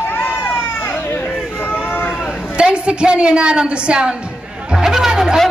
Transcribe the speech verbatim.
Thanks to Kenny and Nat on the sound. Everyone in